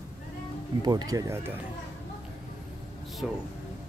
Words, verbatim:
Import किया जाता है। सो so,